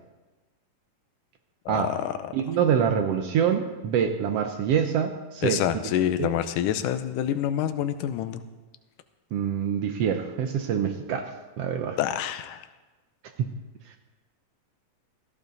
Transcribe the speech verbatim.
A, Himno de la Revolución, B, la Marsellesa, C, esa, el sí, la himno. Marsellesa es el himno más bonito del mundo. Mm, difiero, ese es el mexicano, la verdad. Ah,